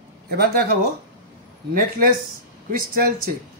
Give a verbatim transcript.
এবার দেখাবো necklace crystal check.